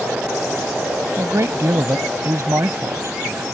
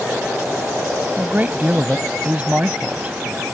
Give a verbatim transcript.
A great deal of it is my fault.